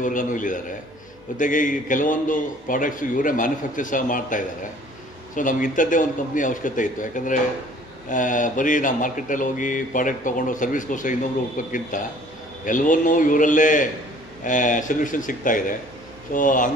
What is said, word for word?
ವರ್ಗನೂ ಇಲ್ಲಿದ್ದಾರೆ. ಜೊತೆಗೆ ಈ ಕೆಲವೊಂದು ಪ್ರಾಡಕ್ಟ್ಸು ಇವರೇ ಮ್ಯಾನುಫ್ಯಾಕ್ಚರ್ ಸಹ ಮಾಡ್ತಾ ಇದ್ದಾರೆ. ಸೊ ನಮ್ಗೆ ಇಂಥದ್ದೇ ಒಂದು ಕಂಪ್ನಿ ಅವಶ್ಯಕತೆ ಇತ್ತು. ಯಾಕಂದರೆ ಬರೀ ನಾವು ಮಾರ್ಕೆಟಲ್ಲಿ ಹೋಗಿ ಪ್ರಾಡಕ್ಟ್ ತೊಗೊಂಡು ಸರ್ವಿಸ್ಗೋಸ್ಕರ ಇನ್ನೊಬ್ರು ಹುಡ್ಕೋಕ್ಕಿಂತ ಎಲ್ಲವನ್ನೂ ಇವರಲ್ಲೇ ಸೊಲ್ಯೂಷನ್ ಸಿಗ್ತಾ ಇದೆ. ಸೊ